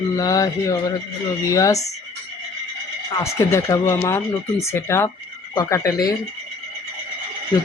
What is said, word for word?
Viewers, আজকে দেখাবো আমার নতুন সেটআপ ককাটেলের।